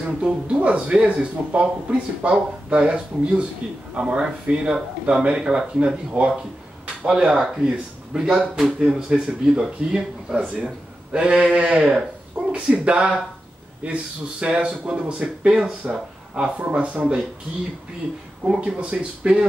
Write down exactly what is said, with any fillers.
apresentou duas vezes no palco principal da Expo Music, a maior feira da América Latina de rock. Olha, Cris, obrigado por ter nos recebido aqui. Um prazer. É, como que se dá esse sucesso quando você pensa a formação da equipe? Como que vocês pensam